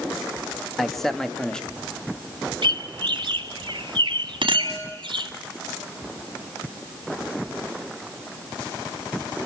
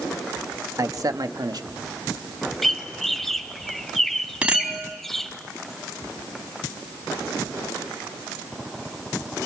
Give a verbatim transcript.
I accept my punishment.